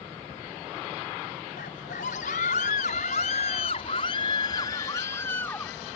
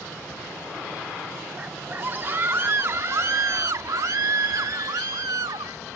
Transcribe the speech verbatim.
(no speech)